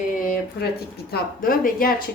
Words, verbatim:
E, pratik bir tatlı ve gerçekten